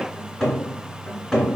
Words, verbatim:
(no speech)